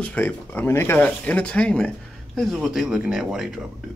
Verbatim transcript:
newspaper. I mean, they got entertainment. This is what they looking at while they drop a dude.